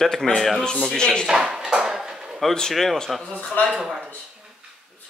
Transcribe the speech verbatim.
dertig meer, ja, dus je mag die zestig. Oh, de sirene was hard. Dat het geluid heel hard is.